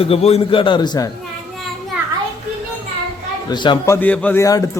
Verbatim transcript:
പോയി നിൽക്കാട്ടാ റിഷാൻ. റിഷാൻ പതിയെ പതിയെ അടുത്ത്